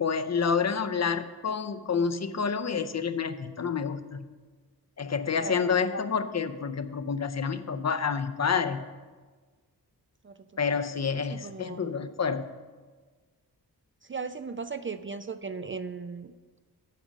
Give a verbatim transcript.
pues logran hablar con, con un psicólogo y decirles, mira, es que esto no me gusta. Es que estoy haciendo esto porque, porque por complacer a mis papás, a mis padres. Claro, Pero total. sí, Sí, es, es duro, es como... fuerte. Sí, a veces me pasa que pienso que en, en-